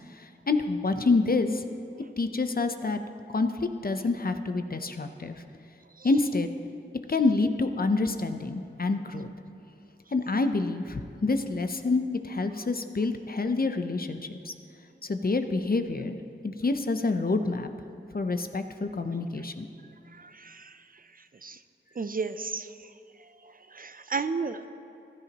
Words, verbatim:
And watching this, it teaches us that conflict doesn't have to be destructive. Instead, it can lead to understanding and growth. And I believe this lesson it helps us build healthier relationships. So their behavior it gives us a roadmap for respectful communication. Yes. And